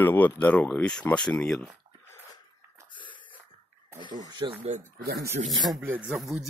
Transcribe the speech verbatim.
Вот дорога, видишь, машины едут. А то сейчас, блядь, куда-нибудь уйдем, блядь, заблудим.